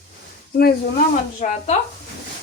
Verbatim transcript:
знизу на манжетах.